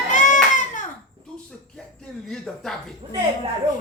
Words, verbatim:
Tout ce qui a été lié dans ta vie.